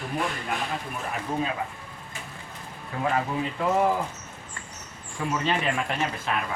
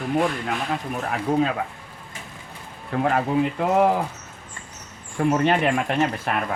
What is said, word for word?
sumur dinamakan sumur agung ya Pak. Sumur agung itu sumurnya diameternya besar Pak.